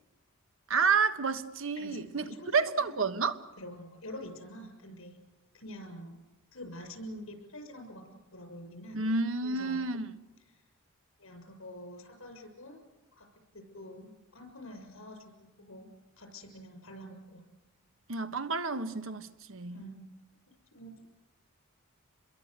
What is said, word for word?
아, 그거 맛있지. 알지? 근데 그거 프레지던 초콜릿 거였나? 들어간 거 여러 개 있잖아. 근데 그냥 그 맛있는 게 프레지던트 같더라고 여기는. 그래서 음, 그냥 그거 사가지고 가끔씩 또 빵코너에서 사가지고 그거 같이 그냥 발라 먹고. 야, 빵 발라는 거 진짜 맛있지. 응. 맞아, 맞아.